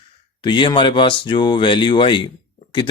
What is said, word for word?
तो ये हमारे पास जो वैल्यू आई